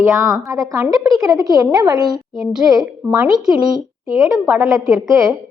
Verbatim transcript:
அதை கண்டுபிடிக்கிறதுக்கு என்ன வழி என்று மணிக்கிளி தேடும் படலத்திற்கு